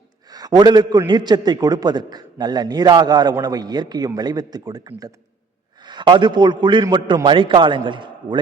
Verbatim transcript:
உடலுக்குள் நீர்ச்சத்தை கொடுப்பதற்கு நல்ல நீராகார உணவை இயற்கையும் விளைவித்து கொடுக்கின்றது. அதுபோல் குளிர் மற்றும் மழைக்காலங்களில் உலை